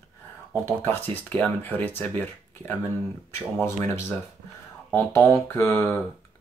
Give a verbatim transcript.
اون طونك ارتيست كيامن بحريه التعبير، كيامن بشي امور زوينه بزاف. اون طونك